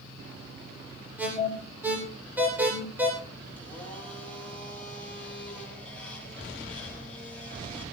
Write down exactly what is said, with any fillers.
(no speech)